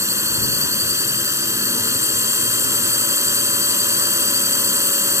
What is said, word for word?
(no speech)